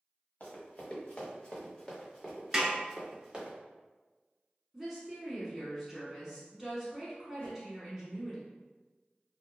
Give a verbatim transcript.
This theory of yours, Jervis, does great credit to your ingenuity.